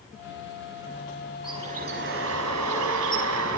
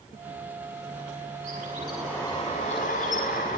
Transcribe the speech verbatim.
(no speech)